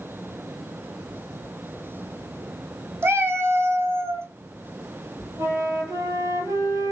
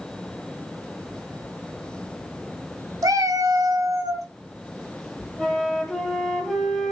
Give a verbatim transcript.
(no speech)